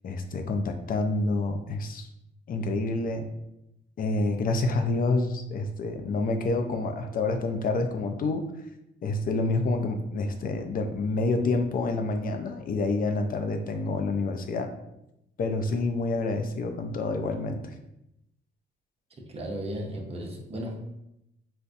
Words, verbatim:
este, contactando, es increíble. Eh, gracias a Dios, este, no me quedo como hasta ahora tan tarde como tú. Este, lo mío es como que este, de medio tiempo en la mañana y de ahí en la tarde tengo la universidad. Pero sí, muy agradecido con todo igualmente. Sí, claro, bien. Y pues, bueno.